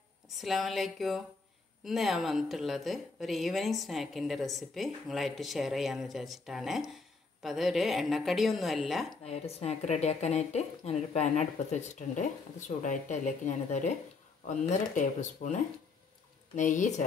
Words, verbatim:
അസ്സലാമലൈക്കും. ഇന്ന് ഞാൻ വന്നിട്ടുള്ളത് ഒരു ഈവനിങ് സ്നാക്കിൻ്റെ റെസിപ്പി നിങ്ങളായിട്ട് ഷെയർ ചെയ്യാമെന്ന് വിചാരിച്ചിട്ടാണ്. അപ്പോൾ അതൊരു എണ്ണക്കടിയൊന്നുമല്ല. ഒരു സ്നാക്ക് റെഡിയാക്കാനായിട്ട് ഞാനൊരു പാൻ അടുപ്പത്ത് വെച്ചിട്ടുണ്ട്. അത് ചൂടായിട്ട് അതിലേക്ക് ഞാനിതൊരു ഒന്നര ടേബിൾ സ്പൂണ് നെയ്യ് ചേർ